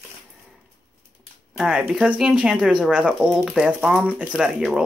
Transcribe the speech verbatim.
Alright, because the Enchanter is a rather old bath bomb, it's about a year old.